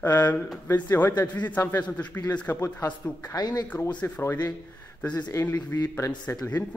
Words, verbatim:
Äh, wenn du dir heute ein Twizy zusammenfährst und der Spiegel ist kaputt, hast du keine große Freude. Das ist ähnlich wie Bremssättel hinten.